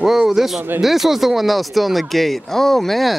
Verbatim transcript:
Whoa, this this was the one that was still in the gate. Oh man.